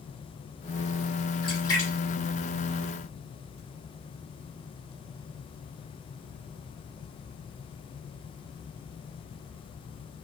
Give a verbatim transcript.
(no speech)